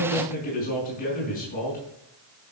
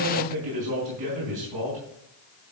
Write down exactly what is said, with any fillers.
I don't think it is altogether his fault.